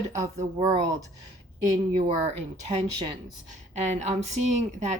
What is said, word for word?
of the world in your intentions. And I'm seeing that